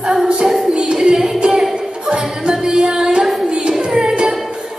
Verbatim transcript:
أهو شافني رجع وأنا ما بيعرفني رجع